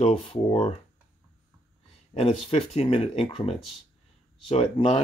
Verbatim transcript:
go for, and it's fifteen minute increments. So at nine